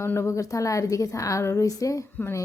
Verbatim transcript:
অন্নভোগের থালা আর এদিকে আরও রয়েছে মানে